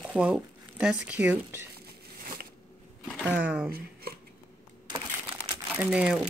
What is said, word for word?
quote. That's cute. Um, and then